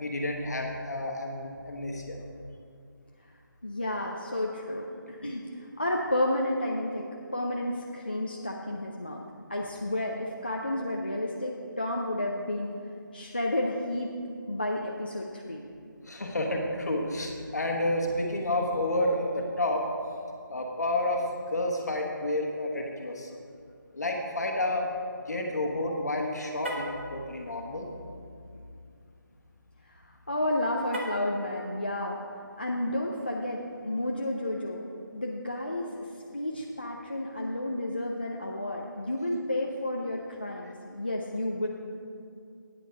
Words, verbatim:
we didn't have uh, am- amnesia. Yeah, so true. Or a permanent, I can think, permanent scream stuck in his mouth. I swear, if cartoons were realistic, Tom would have been shredded heap by episode three. True. And uh, speaking of over the top, uh, power of girls fight were uh, ridiculous. Like fight a giant robot while shopping, totally normal. Oh, laugh out loud, man. Yeah. And don't forget Mojo Jojo. The guy's speech pattern alone deserves an award. You will pay for your crimes. Yes, you will.